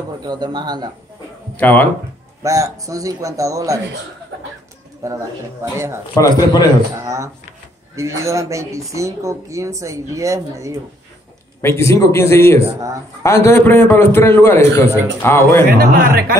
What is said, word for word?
Porque los demás andan. Cabal. Vaya, son cincuenta dólares para las tres parejas. ¿Para las tres parejas? Ajá. Divididos en veinticinco, quince y diez, me dijo. veinticinco, quince y diez. Ajá. Ah, entonces premio para los tres lugares, entonces. Claro. Ah, bueno.